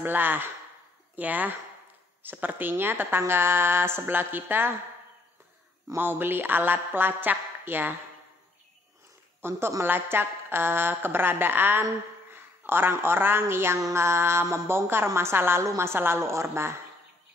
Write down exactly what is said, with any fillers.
sebelah ya. Sepertinya tetangga sebelah kita mau beli alat pelacak ya, untuk melacak uh, keberadaan orang-orang yang uh, membongkar masa lalu masa lalu Orba.